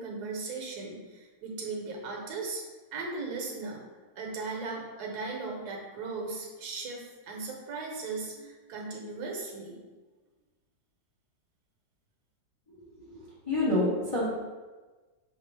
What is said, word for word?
conversation between the artist and the listener, a dialogue, a dialogue that grows, shifts, and surprises continuously. You know, some